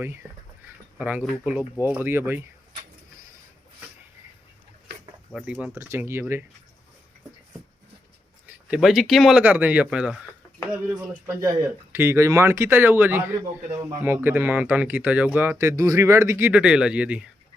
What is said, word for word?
ਬਾਈ ਰੰਗ ਰੂਪ ਲੋ ਬਹੁਤ ਵਧੀਆ ਬਾਈ ਬਾਡੀ ਬੰਤਰ ਚੰਗੀ ਹੈ ਵੀਰੇ ਤੇ ਬਾਈ ਜੀ ਕੀ ਮੁੱਲ ਕਰਦੇ ਜੀ ਆਪਾਂ ਇਹਦਾ ਇਹਦਾ ਵੀਰੇ ਮੁੱਲ ਛਪੰਜਾ ਹਜ਼ਾਰ ਠੀਕ ਹੈ ਜੀ ਮਾਨ ਕੀਤਾ ਜਾਊਗਾ ਜੀ ਮੌਕੇ ਤੇ ਮਾਨ ਤਾਨ ਕੀਤਾ ਜਾਊਗਾ ਤੇ ਦੂਸਰੀ ਵੈੜ ਦੀ ਕੀ ਡਿਟੇਲ ਹੈ ਜੀ ਇਹਦੀ